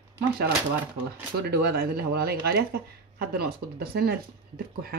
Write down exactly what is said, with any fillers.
ما شاء الله تبارك الله. soo dhawaada idin leh walaalay qaariyaadka haddana waa isku darsanaa dabka.